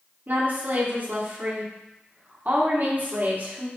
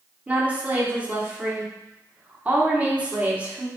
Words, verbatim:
Not a slave was left free. All remained slaves,